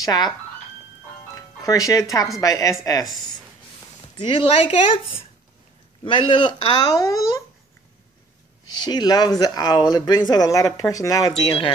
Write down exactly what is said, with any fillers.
Shop Crochet Tops by S S. Do you like it? My little owl? She loves the owl. It brings out a lot of personality in her.